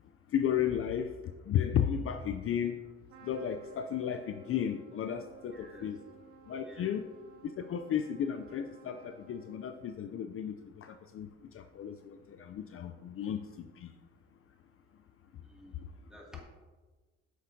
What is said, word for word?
figuring life, then coming back again, just like starting life again, another set of phase. But I feel this second phase again, I'm trying to start life again, it's another phase that's going to bring me to the better person which I've always wanted and which I would want to be. That's